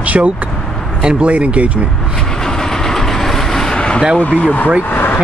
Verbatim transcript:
choke, and blade engagement. That would be your brake